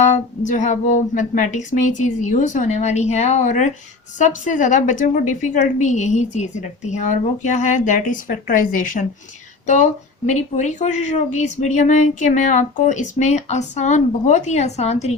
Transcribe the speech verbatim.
जो है वो मैथमेटिक्स में ये चीज़ यूज़ होने वाली है और सबसे ज़्यादा बच्चों को डिफ़िकल्ट भी यही चीज़ लगती है और वो क्या है, दैट इज़ फैक्टराइजेशन। तो मेरी पूरी कोशिश होगी इस वीडियो में कि मैं आपको इसमें आसान, बहुत ही आसान तरीके